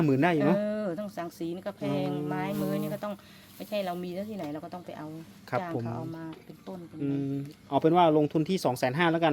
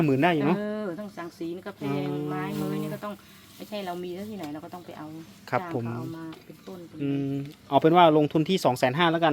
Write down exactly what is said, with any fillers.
หมื่นได้อยู่เนาะเออต้องสั่งสีนี่ก็แพงไม้มือนี่ก็ต้องไม่ใช่เรามีแล้วที่ไหนเราก็ต้องไปเอาครับผมเอามาเป็นต้นเอาเป็นว่าลงทุนที่สองแสนห้าแล้วกัน